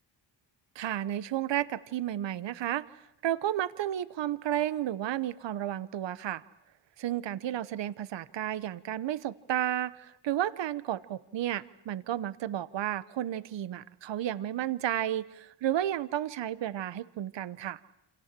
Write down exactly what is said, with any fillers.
ค่ะในช่วงแรกกับทีมใหม่ๆนะคะเราก็มักจะมีความเกรงหรือว่ามีความระวังตัวค่ะซึ่งการที่เราแสดงภาษากายอย่างการไม่สบตาหรือว่าการกอดอกเนี่ยมันก็มักจะบอกว่าคนในทีมอ่ะเขายังไม่มั่นใจหรือว่ายังต้องใช้เวลาให้คุ้นกันค่ะ